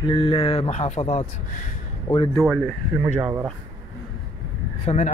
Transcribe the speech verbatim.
للمحافظات وللدول المجاورة. فمن